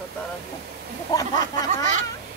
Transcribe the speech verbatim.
Tataran mo.